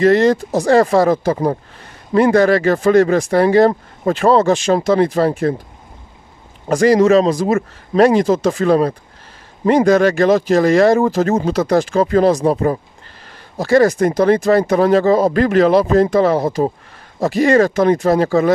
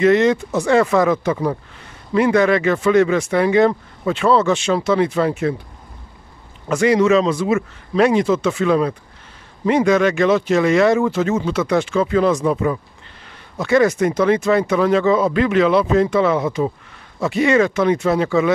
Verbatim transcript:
igéjét az elfáradtaknak. Minden reggel felébreszt engem, hogy hallgassam tanítványként. Az én Uram, az Úr megnyitotta fülemet. Minden reggel Atya elé járult, hogy útmutatást kapjon aznapra. A keresztény tanítvány tananyaga a Biblia lapjain található. Aki érett tanítvány akar lenni,